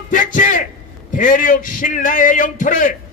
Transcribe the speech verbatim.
대체 대륙 신라의 영토를